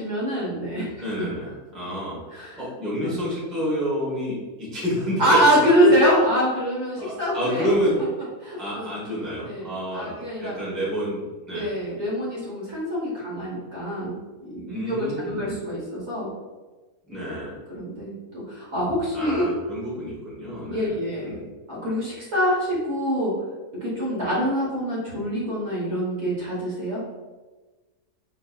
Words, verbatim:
면은 네. 네네네. 아, 어, 역류성 식도염이 있긴 한데. 아, 아 그러세요? 아 그러면 식사 아, 후에 그러면 아, 안 좋나요? 네. 아, 아 그러니까 약간 레몬 네. 네. 레몬이 좀 산성이 강하니까 이 위벽을 자극할 음. 수가 있어서 네. 그런데 또 아 혹시 아, 그런 부분이 있군요. 네. 예예. 아 그리고 식사하시고 이렇게 좀 나른하거나 졸리거나 이런 게 잦으세요?